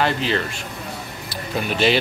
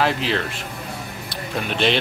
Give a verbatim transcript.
Five years from the day